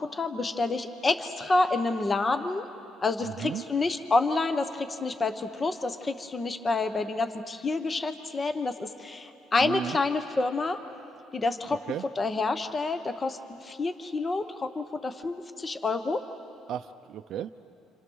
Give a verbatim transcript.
Futter bestelle ich extra in 'nem Laden. Also, das Mhm. kriegst du nicht online, das kriegst du nicht bei Zooplus, das kriegst du nicht bei bei den ganzen Tiergeschäftsläden. Das ist eine Mhm. kleine Firma, die das Okay. Trockenfutter herstellt. Da kosten vier Kilo Trockenfutter fünfzig Euro. Ach, okay.